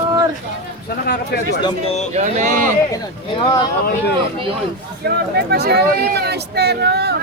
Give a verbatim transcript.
Sana karape Islam po. Yun eh. Yun, may pasyari mga estero.